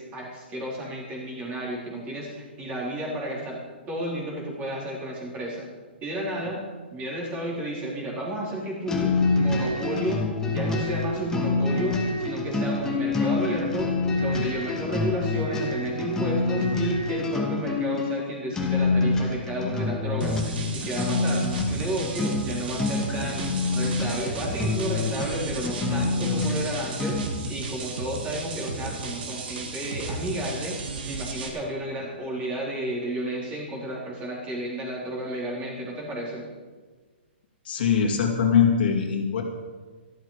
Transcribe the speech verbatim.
asquerosamente millonario, que no tienes ni la vida para gastar todo el dinero que tú puedas hacer con esa empresa. Y de la nada, viene el Estado y te dice, mira, vamos a hacer que tu monopolio ya no sea más un monopolio, sino que sea un mercado abierto, donde yo meto regulaciones, donde meto impuestos y que el propio mercado sea quien decida la tarifa de cada una de las drogas. ¿Y qué va a pasar? Tu negocio ya no va a ser tan rentable, va a seguir rentable, pero no tanto como lo era antes. Y como todos sabemos que los narcos no son gente amigable, me imagino que habría una gran oleada de, de violencia en contra de las personas que vendan las drogas legalmente, ¿no te parece? Sí, exactamente. Y bueno,